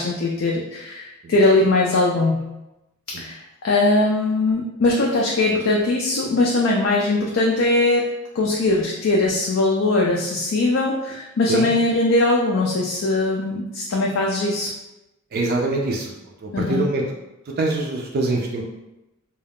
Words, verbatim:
sentido ter, ter ali mais algum. Um, mas pronto, acho que é importante isso, mas também o mais importante é conseguir ter esse valor acessível, mas Sim. também a render algo. Não sei se, se também fazes isso. É exatamente isso. A partir do Uhum. momento que tu tens os os teus investimentos